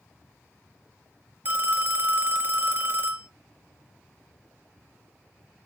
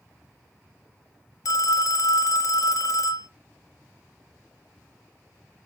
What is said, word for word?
(no speech)